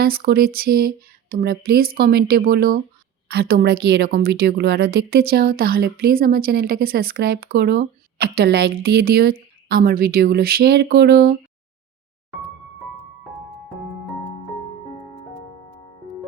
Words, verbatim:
করেছে তোমরা প্লিজ কমেন্টে বলো। আর তোমরা কি এরকম ভিডিওগুলো আরও দেখতে চাও তাহলে প্লিজ আমার চ্যানেলটাকে সাবস্ক্রাইব করো, একটা লাইক দিয়ে দিও, আমার ভিডিওগুলো শেয়ার করো।